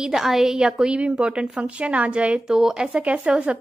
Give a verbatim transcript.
ईद आए या कोई भी इम्पोर्टेंट फंक्शन आ जाए तो ऐसा कैसे हो सकता